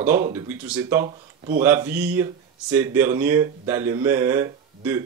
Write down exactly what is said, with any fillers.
pardon, depuis tous ces temps, pour ravir ces derniers dans les mains de